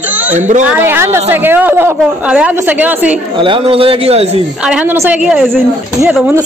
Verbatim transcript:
En broma. Alejandro se quedó loco. Alejandro se quedó así. Alejandro no sabía qué iba a decir. Alejandro no sabía qué iba a decir. Y todo el mundo